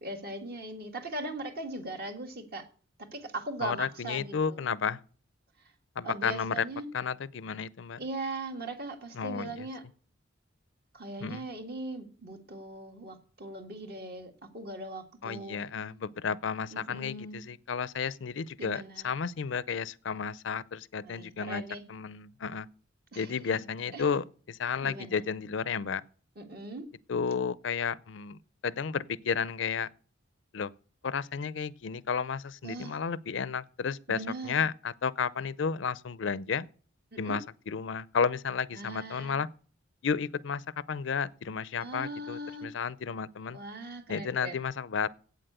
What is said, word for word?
biasanya ini. Tapi kadang mereka juga ragu sih, Kak. Tapi aku Oh, nggak maksa ragunya itu gitu. kenapa? Apa Eee, karena biasanya merepotkan atau gimana itu, Mbak? iya, mereka pasti Oh, iya bilangnya, sih. "Kayaknya Mhm. ini butuh waktu lebih deh, aku gak ada Oh waktu." iya, heeh, beberapa masakan kayak gitu Mhm, sih. Kalau saya sendiri juga gimana? sama sih, Mbak, kayak suka masak, terus kadang Wih, juga keren ngajak nih. temen heeh. Jadi biasanya itu misalkan lagi Gimana? jajan di luar ya, Mbak, Mhm. itu kayak, mmm, kadang berpikiran kayak, "Loh, kok rasanya kayak gini, kalau masak sendiri Nah, malah lebih enak." Terus bener. besoknya atau kapan itu langsung belanja, Mhm. dimasak di rumah. Kalau misalnya lagi sama teman Nah. malah, "Yuk ikut masak apa enggak? Di rumah siapa?" Gitu. Terus Oh. misalkan di rumah temen, Wah, nah itu keren nanti keren. masak bar